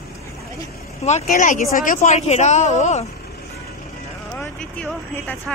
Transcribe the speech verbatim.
वाक्कै लागिसक्यो पर्खेर हो त्यति हो यता छ